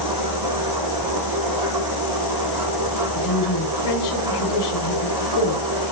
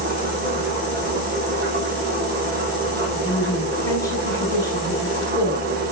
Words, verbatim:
Ancient artificial